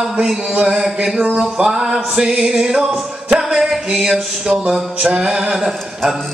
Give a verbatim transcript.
I've been working rough, I've seen enough to make your stomach turn. And